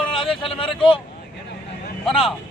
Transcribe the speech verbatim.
ఆదేశాల మేరకు మన